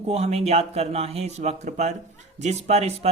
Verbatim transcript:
को हमें ज्ञात करना है इस वक्र पर जिस पर इस पर